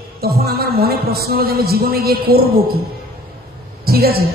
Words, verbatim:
তখন আমার মনে প্রশ্ন হলো যে আমি জীবনে গিয়ে করবো কি। ঠিক আছে,